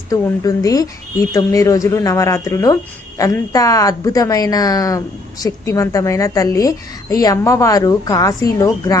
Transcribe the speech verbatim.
ఉంటుంది ఈ తొమ్మిది రోజులు నవరాత్రులు. అంత అద్భుతమైన శక్తివంతమైన తల్లి ఈ అమ్మవారు. కాశీలో గ్రా